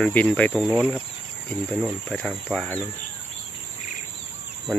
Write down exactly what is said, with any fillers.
มันบินไปตรงโน้นครับบินไปโน่นไปทางป่าโน้นมัน